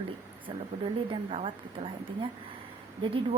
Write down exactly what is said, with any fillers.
selalu peduli dan merawat, gitulah intinya. Jadi dua